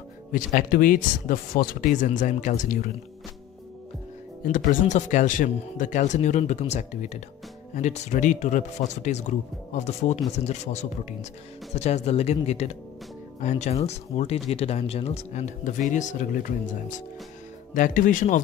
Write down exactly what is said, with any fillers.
which activates the phosphatase enzyme calcineurin. In the presence of calcium, the calcineurin becomes activated, and it's ready to rip phosphatase group of the fourth messenger phosphoproteins, such as the ligand-gated ion channels, voltage-gated ion channels, and the various regulatory enzymes. The activation of